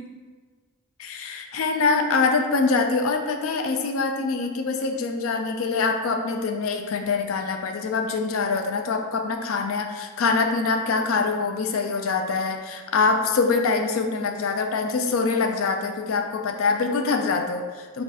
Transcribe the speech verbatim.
है ना, आदत बन जाती है। और पता है ऐसी बात ही नहीं है कि बस एक जिम जाने के लिए आपको अपने दिन में एक घंटा निकालना पड़ता है। जब आप जिम जा रहे होते हैं ना, तो आपको अपना खाना खाना पीना आप क्या खा रहे हो वो भी सही हो जाता है। आप सुबह टाइम से उठने लग जाते हो, टाइम से सोने लग जाते हो, क्योंकि आपको पता है बिल्कुल थक जाते हो। तो